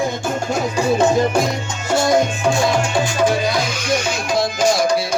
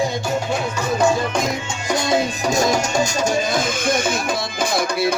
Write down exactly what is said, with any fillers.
Just